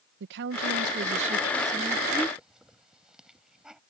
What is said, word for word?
The countenance was a shift.